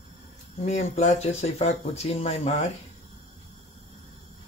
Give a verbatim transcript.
Mie îmi place să-i fac puțin mai mari.